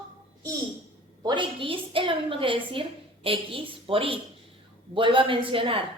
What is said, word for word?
Y por X es lo mismo que decir X por Y. Vuelvo a mencionar,